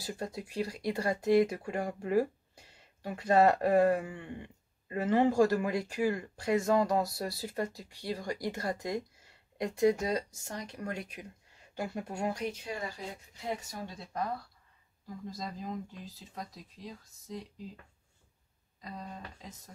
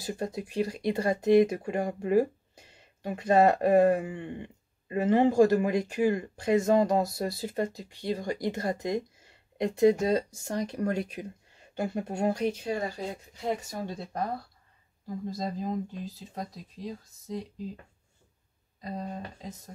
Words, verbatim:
sulfate de cuivre hydraté de couleur bleue. Donc là, euh, le nombre de molécules présents dans ce sulfate de cuivre hydraté était de cinq molécules. Donc nous pouvons réécrire la ré réaction de départ. Donc nous avions du sulfate de cuivre, C U S O